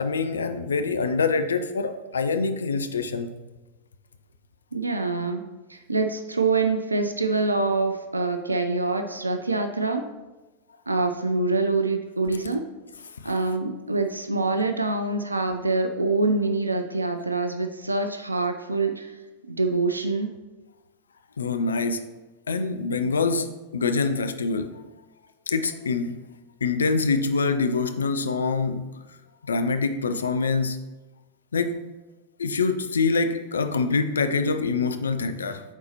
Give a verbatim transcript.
Farming and very underrated for Ionic hill station. Yeah. Let's throw in Festival of uh, Chariots, Rath Yatra of rural Ori- Odisha. Um, with smaller towns have their own mini Rath Yatras with such heartful devotion. Oh, nice. And Bengal's Gajan festival. It's in, intense ritual, devotional song, dramatic performance. Like if you see like a complete package of emotional theater.